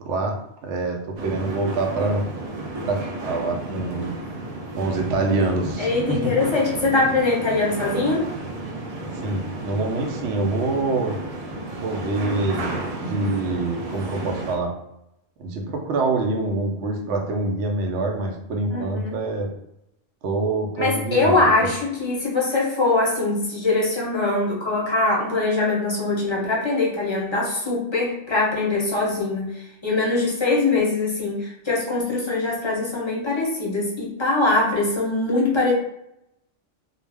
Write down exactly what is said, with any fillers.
lá, estou é, querendo voltar para falar com, com os italianos. Eita, interessante. Você está aprendendo italiano sozinho? Sim, normalmente sim. Eu vou, vou ver de, como que eu posso falar, de procurar ali um, um curso para ter um guia melhor, mas por enquanto uhum. é... Tô, tô Mas eu acho que se você for, assim, se direcionando, colocar um planejamento na sua rotina para aprender italiano, dá super para aprender sozinho. Em menos de seis meses, assim, porque as construções das frases são bem parecidas e palavras são muito parecidas.